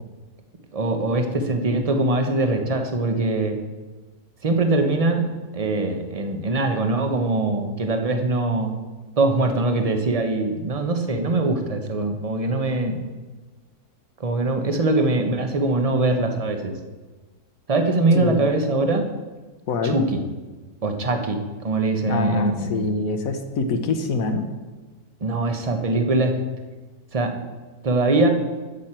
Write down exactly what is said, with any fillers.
o, o este sentimiento como a veces de rechazo, porque siempre terminan eh, en, en algo, ¿no? Como que tal vez no, todos muertos, ¿no? Que te decía y no, no sé, no me gusta eso, como que no me, como que no, eso es lo que me, me hace como no verlas a veces. ¿Sabes qué se me vino a la Sí. cabeza ahora? ¿Cuál? Chucky, o Chucky, como le dicen Ah, en, sí, esa es tipiquísima, ¿no? no, esa película, o sea, todavía